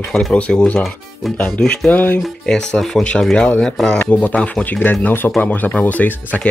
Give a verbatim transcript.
Eu falei para você usar o W do estranho, essa fonte chaveada, né? Pra, não vou botar uma fonte grande não, só para mostrar para vocês. Essa aqui é